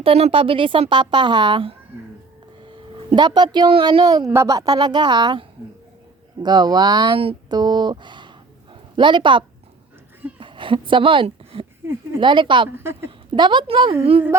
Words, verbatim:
Ito ng pabilis ang papa ha. Hmm. Dapat yung ano, baba talaga ha. Hmm. Go, one, two. Lollipop. Sabon. Lollipop. Dapat na